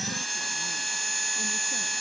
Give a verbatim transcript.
(no speech)